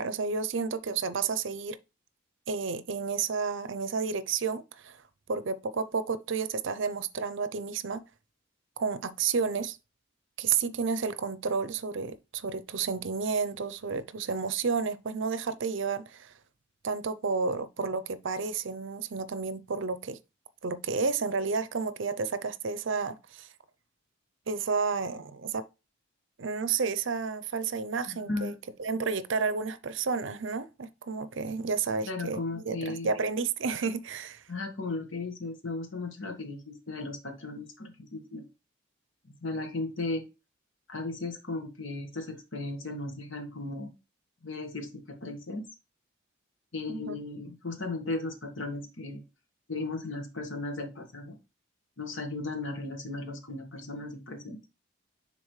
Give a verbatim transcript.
O sea, yo siento que, o sea, vas a seguir eh, en esa, en esa dirección porque poco a poco tú ya te estás demostrando a ti misma con acciones que sí tienes el control sobre, sobre tus sentimientos, sobre tus emociones, pues no dejarte llevar tanto por, por lo que parece, ¿no? Sino también por lo que, por lo que es. En realidad es como que ya te sacaste esa, esa, eh, esa, no sé, esa falsa imagen que, Ujú. que pueden proyectar algunas personas, ¿no? Es como que ya sabes Claro, que hay como detrás, ya que, aprendiste. ajá, como lo que dices, me gusta mucho lo que dijiste de los patrones, porque sí es cierto. O sea, la gente, a veces como que estas experiencias nos dejan como, voy a decir, cicatrices, Ujú, y justamente esos patrones que, que vimos en las personas del pasado nos ayudan a relacionarlos con las personas del presente.